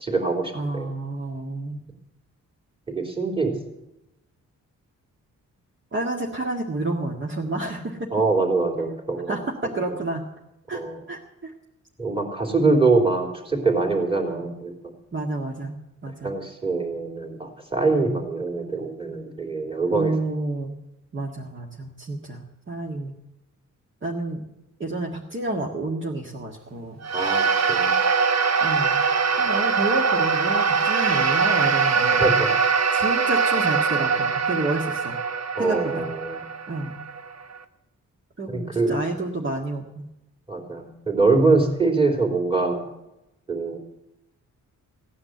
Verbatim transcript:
집에 가고 싶은데 어... 되게 신기했어. 빨간색, 파란색 뭐 이런 거 맞나, 설마? 어, 맞아, 맞아. 그런 거. 그렇구나. 어, 그리고 막 가수들도 막 축제 때 많이 오잖아. 그래서 맞아, 맞아, 그 맞아. 당시에는 막 싸이 막 이런 애들 오면 되게 열광했어. 오, 맞아, 맞아. 진짜. 사랑이. 나는 예전에 박진영 와- 온 적이 있어가지고, 아, 그래. 어, 나는 별로였거든. 와, 박진영이 올라? 이러는 거야. 진짜 춤 잘 추더라고. 되게 멋있었어. 생각보다. 어, 응. 그리고 진짜 그, 아이돌도 많이 오고. 맞아. 그 넓은 스테이지에서 뭔가 그